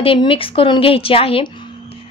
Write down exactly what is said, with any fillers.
ते मिक्स करून घ्यायची आहे।